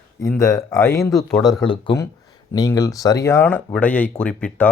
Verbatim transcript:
இந்த ஐந்து தொடர்களுக்கும் நீங்கள் சரியான விடையை குறிப்பிட்டால்